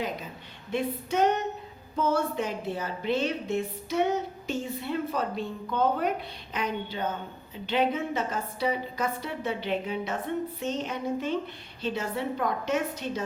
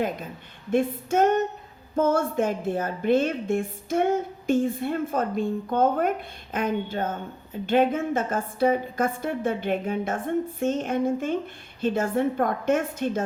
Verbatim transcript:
dragon. They still pose that they are brave. They still tease him for being coward, and um, dragon, the custard, custard the dragon doesn't say anything. He doesn't protest. He doesn't